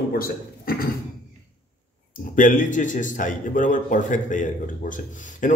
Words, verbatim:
પડશે પહેલી જે છે સ્થાયી એ બરાબર પરફેક્ટ તૈયાર કરવી પડશે. એનો